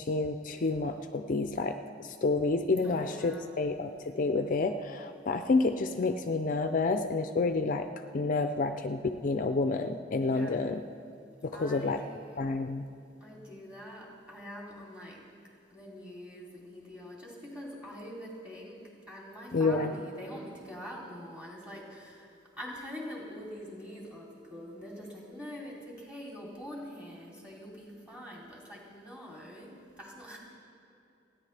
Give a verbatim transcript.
consume too much of these like stories, even though I should stay up to date with it. But I think it just makes me nervous, and it's already like nerve-wracking being a woman in Yeah. London because of like I crime. I do that. I am on like the news, the media, just because I overthink, and my Yeah, family, they want me to go out more. And it's like, I'm telling them all these news articles, and they're just like, no, it's okay, you're born here, so you'll be fine. But it's like, no, that's not